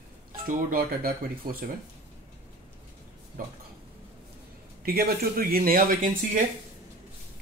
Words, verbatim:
store dot adda two four seven dot com। ठीक है बच्चों, तो ये नया वैकेंसी है।